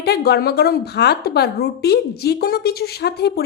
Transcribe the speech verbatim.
এটা গরমাগরম ভাত বা রুটি যে কোনো কিছুর সাথে